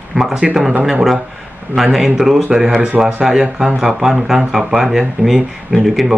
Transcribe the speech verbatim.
Makasih teman-teman yang udah nanyain terus dari hari Selasa ya, Kang kapan, Kang kapan ya. Ini nunjukin bahwa